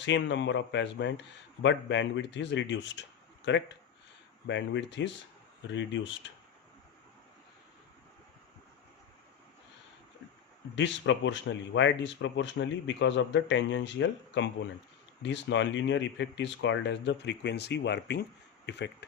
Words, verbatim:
same number of passband, but bandwidth is reduced. Correct? Bandwidth is reduced disproportionately. Why disproportionately? Because of the tangential component. This nonlinear effect is called as the frequency warping effect.